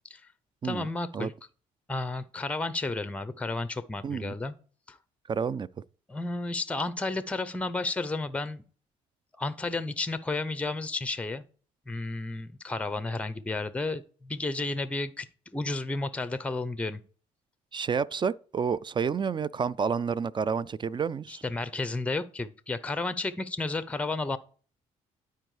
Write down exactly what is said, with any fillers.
Tamam, Hmm, makul. olabilir. Aa, karavan çevirelim abi. Karavan çok makul Hmm, geldi. karavanla yapalım. Aa, işte Antalya tarafından başlarız ama ben Antalya'nın içine koyamayacağımız için şeyi hmm, karavanı herhangi bir yerde bir gece yine bir kü- ucuz bir motelde kalalım diyorum. Şey yapsak o sayılmıyor mu ya? Kamp alanlarına karavan çekebiliyor muyuz? İşte merkezinde yok ki. Ya karavan çekmek için özel karavan alan.